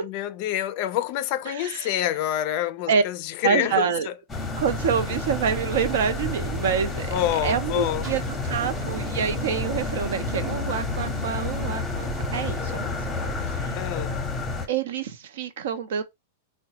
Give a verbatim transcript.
Meu Deu eu vou começar a conhecer agora É, músicas de já já criança. quando você ouvir você vai lembrar de mim, mas é é Vou, uma vou. musiquinha do sapo, e aí vem o refrão, né, que é: "Uá, quá, quá, uá", é isso. Hã. Eles ficam dan